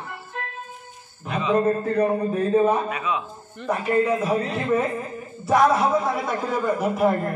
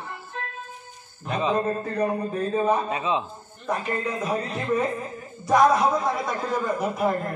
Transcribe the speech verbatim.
भद्र व्यक्ति जन को दे देवा ताके इडा धरी थिबे जार हबे ताके ताके देबे धरथा